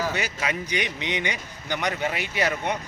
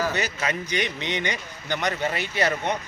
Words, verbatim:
கஞ்சி மீன் இந்த மாதிரி வெரைட்டியாக இருக்கும்.